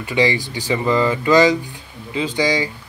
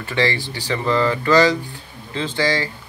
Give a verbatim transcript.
Today is December twelfth, Tuesday.